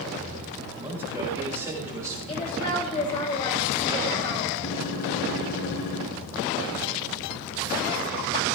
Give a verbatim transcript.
Months ago, they said it was... It is well he is otherwise.